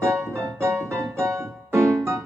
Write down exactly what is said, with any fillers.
(no speech)